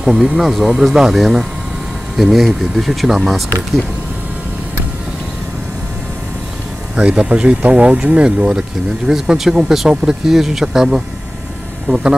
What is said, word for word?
Comigo nas obras da Arena M R V. Deixa eu tirar a máscara aqui. Aí dá pra ajeitar o áudio melhor aqui, né? De vez em quando chega um pessoal por aqui e a gente acaba colocando a